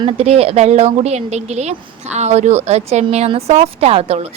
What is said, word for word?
ഇത്തിരി വെള്ളവും കൂടി ഉണ്ടെങ്കിൽ ആ ഒരു ചെമ്മീൻ ഒന്ന് സോഫ്റ്റ് ആവത്തുള്ളൂ.